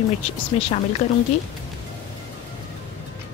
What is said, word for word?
मिर्च इसमें शामिल करूँगी।